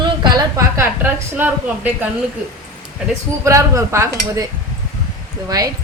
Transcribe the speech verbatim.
Colour பார்க்க அட்ராக்ஷனாக இருக்கும், அப்படியே கண்ணுக்கு அப்படியே சூப்பராக இருக்கும் அது பார்க்கும்போதே. இந்த ஒயிட்